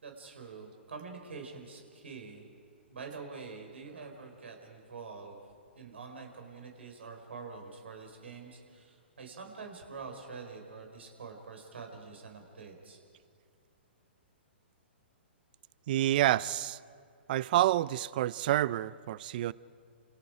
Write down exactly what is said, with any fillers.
That's true. Communication is key. By the way, do you ever get involved in online communities or forums for these games? I sometimes browse Reddit or Discord for strategies and updates. Yes, I follow Discord server for C O D.